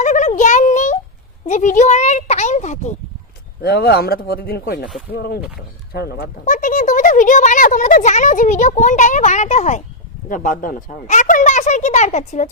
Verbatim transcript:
আমাদের কোনো জ্ঞান নেই যে ভিডিও বানানোর টাইম থাকে। বাবা আমরা তো প্রতিদিন করি না, তো তুমি ওরকম করতে হবে, ছাড়ো না, বাদ দাও। প্রত্যেকদিন তুমি তো ভিডিও বানাও, তোমরা তো জানো যে ভিডিও কোন টাইমে বানাতে হয়। যা বাদ দাও না, ছাড়ো না। এখন বাসার কি দরকার ছিল?